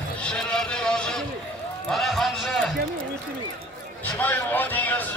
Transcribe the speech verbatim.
She'rlarda yozib, mana Hamza Shumay vodiyga